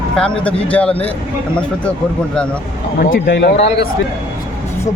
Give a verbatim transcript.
ఫ్యామిలీతో విజిట్ చేయాలని మనస్ఫూర్తిగా కోరుకుంటున్నాను. మంచి డైలాగ్.